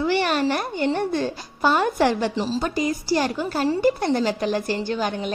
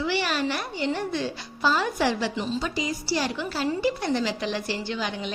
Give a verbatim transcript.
சுவையான என்னது பால் சர்பத் ரொம்ப டேஸ்டியாக இருக்கும். கண்டிப்பாக இந்த மெத்தடில் செஞ்சு பாருங்களேன்.